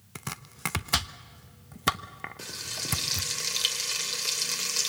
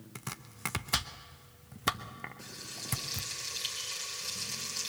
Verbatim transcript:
(no speech)